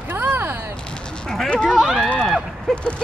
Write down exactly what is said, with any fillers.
God! I agree with that a lot.